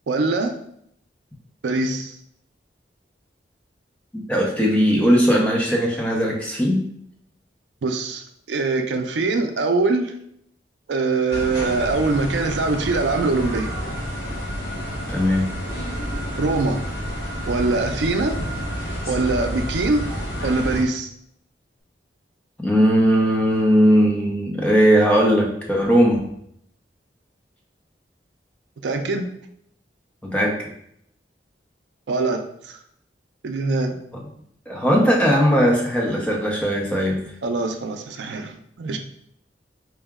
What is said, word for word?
ولا باريس؟ انت قلت لي قول لي السؤال معلش تاني عشان عايز اركز فيه. بص، آه، كان فين اول آه، اول مكان اتلعبت فيه الالعاب الاولمبيه؟ تمام. روما ولا اثينا ولا بكين ولا باريس؟ امم ايه هقول لك روما. متاكد؟ متأكد. غلط. اليونان. هو انت يا عم سهل اسئله شويه طيب. خلاص خلاص هسهلها، معلش.